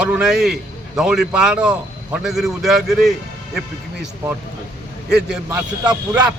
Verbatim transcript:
ନାହିଁ ଧଉଳି ପାହାଡ଼ ଖଣ୍ଡଗିରି ଉଦୟଗିରି ଏ picnic spot ଏ ମାସଟା ପୁରା